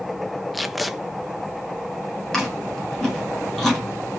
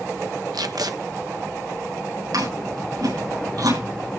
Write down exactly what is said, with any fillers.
(no speech)